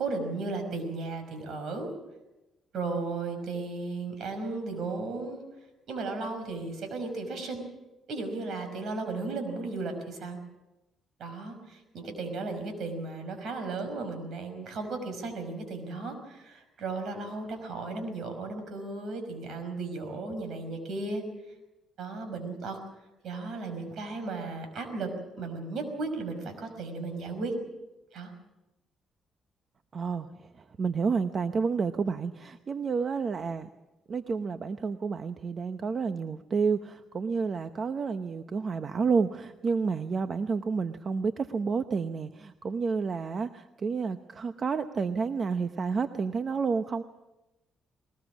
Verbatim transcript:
cố định như là tiền nhà, tiền ở, rồi tiền ăn, tiền uống. Nhưng mà lâu lâu thì sẽ có những tiền phát sinh. Ví dụ như là tiền lâu lâu mà đứng lên mình muốn đi du lịch thì sao? Đó, những cái tiền đó là những cái tiền mà nó khá là lớn mà mình đang không có kiểm soát được những cái tiền đó. Rồi lâu lâu đám hỏi, đám giỗ, đám cưới, tiền ăn, tiền dỗ, nhà này nhà kia. Đó, bệnh tật. Thì đó là những cái mà áp lực mà mình nhất quyết là mình phải có tiền để mình giải quyết. Đó. Ồ, mình hiểu hoàn toàn cái vấn đề của bạn. Giống như á là nói chung là bản thân của bạn thì đang có rất là nhiều mục tiêu, cũng như là có rất là nhiều kiểu hoài bão luôn. Nhưng mà do bản thân của mình không biết cách phân bố tiền nè, cũng như là kiểu như là có tiền tháng nào thì xài hết tiền tháng đó luôn, không